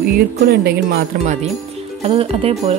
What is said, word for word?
ഈർക്കുലുണ്ടെങ്കിൽ മാത്രം മതി. അത് അതേപോലെ